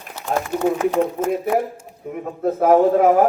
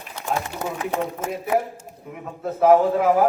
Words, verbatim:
आजची गोष्टी भरपूर येते, तुम्ही फक्त सावध राहा.